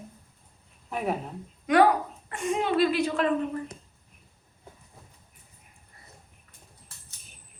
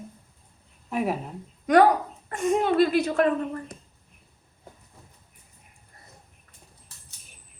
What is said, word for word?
Ay, gano'n? No! Magbibideo ka lang naman.